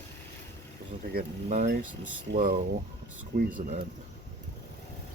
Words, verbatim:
So to get nice and slow, squeezing it.